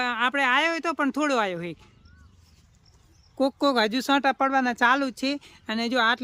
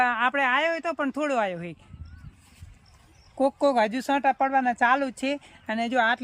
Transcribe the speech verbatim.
આપણે આવ્યો તો પણ થોડો આવ્યો હોય, કોક કોક હજુ સાંટા પડવાના ચાલુ છે. અને જો આટલા